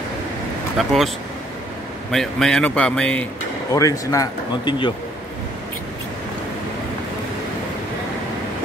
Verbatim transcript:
Tapos may may ano pa, may orange na Mountain Dew.